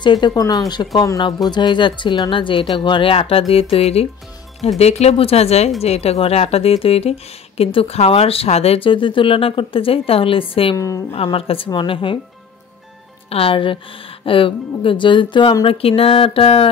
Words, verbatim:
চাইতে কোনো অংশে কম না, বোঝাই যাচ্ছিল না যে এটা ঘরে আটা দিয়ে তৈরি। দেখলে বোঝা যায় যে এটা ঘরে আটা দিয়ে তৈরি, কিন্তু খাওয়ার স্বাদের যদি তুলনা করতে যাই তাহলে সেম আমার কাছে মনে হয়। আর যদি তো আমরা কিনাটা